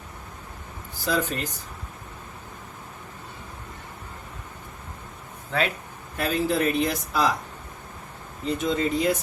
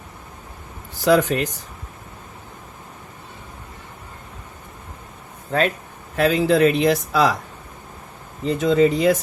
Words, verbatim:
surface, right, having the radius r. ये जो radius